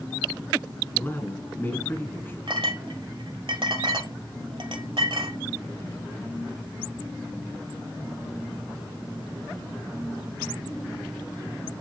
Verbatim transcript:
The latter made a pretty picture.